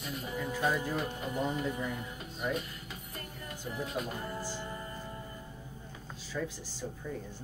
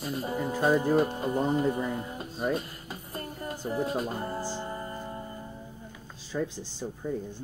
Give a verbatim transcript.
And, and try to do it along the grain, right? So with the lines. Stripes is so pretty, isn't it?